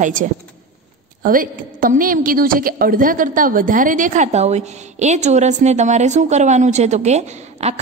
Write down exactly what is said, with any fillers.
થાય છે। હવે તમને એમ કીધું છે કે અડધા કરતાં વધારે દેખાતા હોય એ ચોરસને તમારે શું કરવાનું છે, તો કે આખા